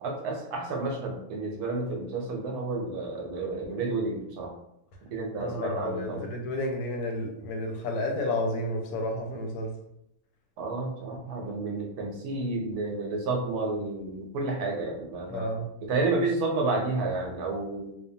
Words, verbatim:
أك- أس- احسن مشهد بالنسبه لنا في المسلسل ده هو الريد ويدنج بصراحه. اكيد انت سمعت اه عنه طبعا. الريد ويدنج دي من ال... من الحلقات العظيمة بصراحة في المسلسل. اه بصراحه من من التمثيل ل- لصدمه لكل حاجه يعني ما- ما- اه بيتهيألي ما فيش صدمه بعديها يعني، او